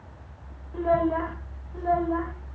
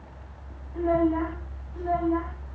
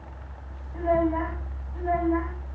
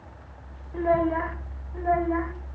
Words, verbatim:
Lola, Lola.